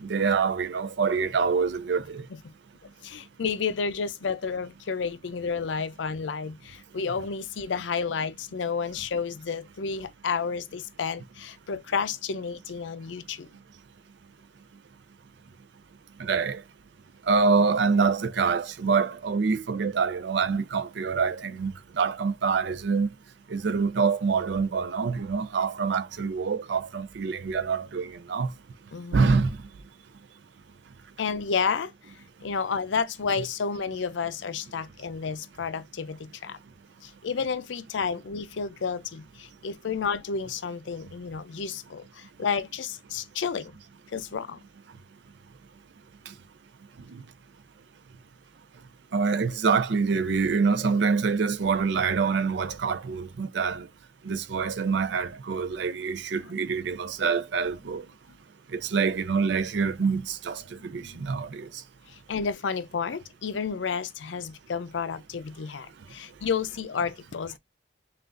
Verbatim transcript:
They have, you know, forty-eight hours in their day. Maybe they're just better of curating their life online. We only see the highlights. No one shows the three hours they spent procrastinating on YouTube. Right. Uh, and that's the catch. But uh, we forget that, you know, and we compare. I think that comparison is the root of modern burnout, you know, half from actual work, half from feeling we are not doing enough. Mhm. And yeah, you know, uh, that's why so many of us are stuck in this productivity trap. Even in free time, we feel guilty if we're not doing something, you know, useful, like just chilling feels wrong. Uh, exactly, J B. You know, sometimes I just want to lie down and watch cartoons, but then this voice in my head goes like, "You should be reading a self-help book." It's like, you know, leisure needs justification nowadays. And the funny part, even rest has become productivity hack. You'll see articles